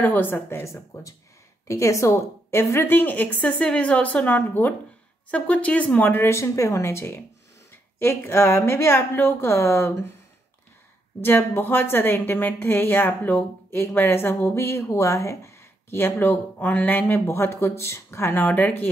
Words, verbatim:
हो सकता है सब कुछ, ठीक है। So everything excessive is also not good, सब कुछ चीज मॉडरेशन पे होने चाहिए। एक मे बी आप लोग uh, जब बहुत ज़्यादा इंटीमेट थे, या आप लोग एक बार ऐसा हो भी हुआ है कि आप लोग ऑनलाइन में बहुत कुछ खाना ऑर्डर किए